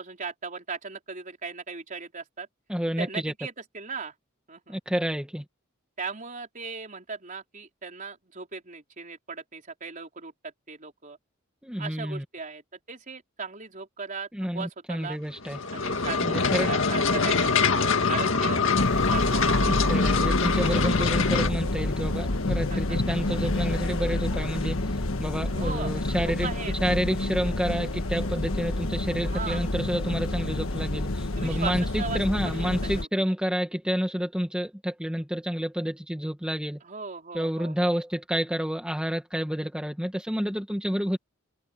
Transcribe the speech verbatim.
पासूनच्या आत्तापर्यंत अचानक कधीतरी काही ना काही विचार येत असतात. हो, त्यांना नक्कीच भीती येतात. येत असतील ना. अ, खरं आहे की. त्यामुळं ते म्हणतात ना, की त्यांना झोप येत नाही, झेन येत पडत नाही. सकाळी लवकर उठतात ते लोकं. अशा हं. गोष्टी आहेत. तर तेच हे चांगली झोप करा, थकवा म्हणून स्वतःला चांगली गोष्ट आहे. आणि म्हणजे शांतता करा. खरंच शांततेने आरोग्य खरं आहे. म्हणजे तुमच्याबरोबर बोलून खरंच म्हणता येईल, की बाबा रात्रीची शांत झोप लागण्यासाठी बरेच उपाय म्हणजे बाबा हो, अ, खूप शारीरिक आहेत. शारीरिक श्रम करा, की त्या पद्धतीने तुमचं शरीर हां. थकल्यानंतर सुद्धा तुम्हाला चांगली झोप लागेल. तुम्ही मग मानसिक श्वासोच्छवास श्रम हां, व्यवस्थित मानसिक पाहिजे. श्रम करा, की त्यानं सुद्धा तुमचं थकल्यानंतर चांगल्या पद्धतीची झोप लागेल हो, हो, किंवा हो, हो. वृद्धावस्थेत काय करावं, आहारात काय बदल करावेत. म्हणजे तसं म्हणलं तर तुमच्याबरोबर